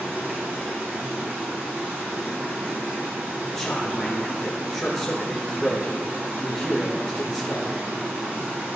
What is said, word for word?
Shot might short circuit the gray material into the sky.